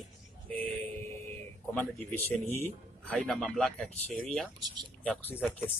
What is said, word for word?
E, Command Division hii haina mamlaka ya kisheria ya kusikiza kesi.